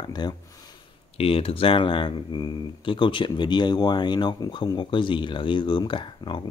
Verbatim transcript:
bạn thấy không? Thì thực ra là cái câu chuyện về đê i y nó cũng không có cái gì là ghê gớm cả, nó cũng